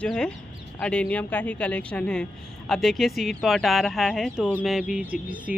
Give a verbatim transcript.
जो है अडेनियम का ही कलेक्शन है। अब देखिए सीड पॉट आ रहा है तो मैं भी सीड